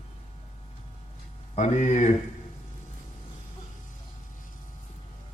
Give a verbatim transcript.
आणि